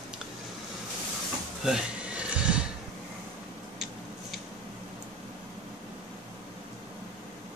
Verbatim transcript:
唉。